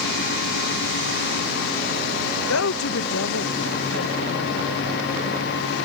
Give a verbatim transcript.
Go to the devil.